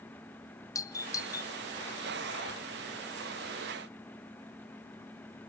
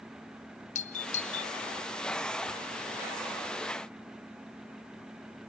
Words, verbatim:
(no speech)